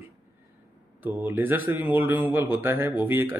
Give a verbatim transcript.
तो लेज़र से भी मोल्ड रिमूवल होता है, वो भी एक